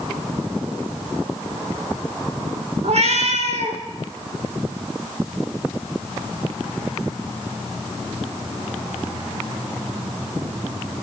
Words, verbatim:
(no speech)